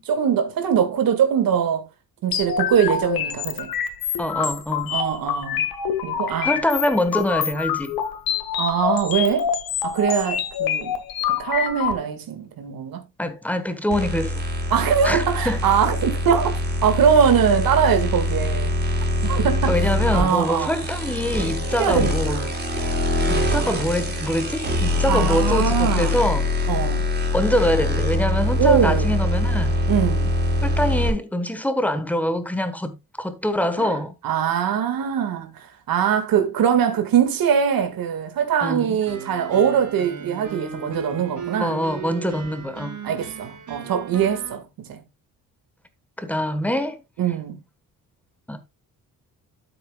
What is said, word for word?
조금 더, 살짝 넣고도 조금 더 김치를 볶을 예정이니까, 그지? 어, 어, 어. 어, 어. 그리고, 아, 설탕을 맨 먼저 넣어야 돼, 알지? 아, 왜? 아, 그래야 그, 그 카라멜라이징 되는 건가? 아, 아, 백종원이 그랬어. 아, 아, 진짜? 아, 그러면은 따라야지, 거기에. 아, 왜냐면, 뭐, 뭐 아, 설탕이 입자가 뭐, 해야겠다. 입자가 뭐랬, 뭐랬지? 입자가 뭐 어쩌고저쩌고 아, 그래서 어, 먼저 넣어야 된대. 왜냐면 설탕을 나중에 오, 넣으면은 음. 설탕이 음식 속으로 안 들어가고 그냥 겉, 겉돌아서, 아, 아, 그, 그러면 그 김치에 그 응, 설탕이 잘 어우러들게 하기 위해서 먼저 넣는 어, 거구나. 어, 먼저 넣는 거야. 어. 알겠어. 어, 저 이해했어, 이제. 그 다음에, 음.